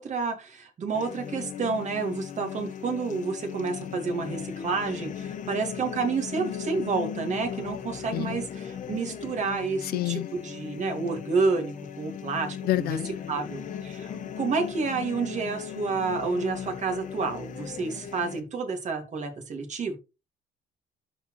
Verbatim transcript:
outra de uma outra questão, né, você estava falando que quando você começa a fazer uma reciclagem, parece que é um caminho sem sem volta, né, que não consegue Sim. mais misturar esse Sim. tipo de, né, o orgânico com o plástico, com o Verdade. reciclável. Como é que é aí onde é a sua onde é a sua casa atual? Vocês fazem toda essa coleta seletiva?